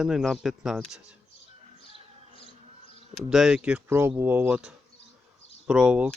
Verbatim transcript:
на п'ятнадцять. Деяких пробував от проволоку.